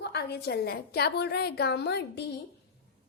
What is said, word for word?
को आगे चलना है। क्या बोल रहा है, गामा डी